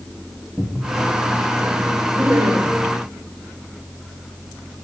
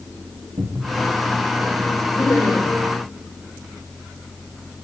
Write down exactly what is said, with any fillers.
(no speech)